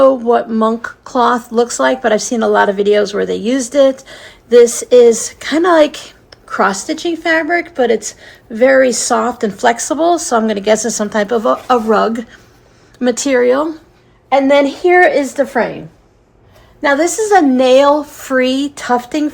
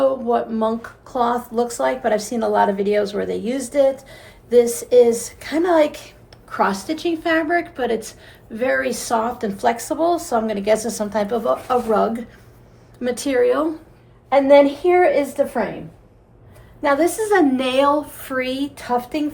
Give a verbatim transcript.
what monk cloth looks like, but I've seen a lot of videos where they used it. This is kind of like cross-stitching fabric, but it's very soft and flexible, so I'm going to guess it's some type of a, a rug material. And then here is the frame. Now this is a nail-free tufting